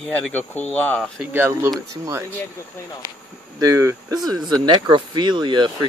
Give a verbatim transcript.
He had to go cool off. He got a little bit too much. He had to go clean off. Dude, this is a necrophilia freaking